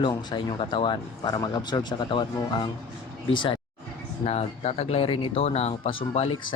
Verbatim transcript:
sa inyong katawan para mag-absorb sa katawan mo ang bisan. Nagtataglay rin ito ng pasumbalik sa